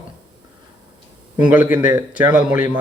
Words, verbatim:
உங்களுக்கு இந்த சேனல் மூலியமாக